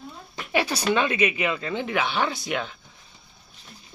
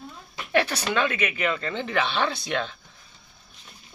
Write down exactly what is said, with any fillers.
Eh, sendal digegel kene di dahar sih ya.